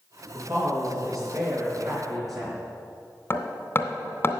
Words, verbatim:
The following is a fair, happy example.